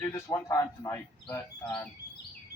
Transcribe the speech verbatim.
do this one time tonight, but um,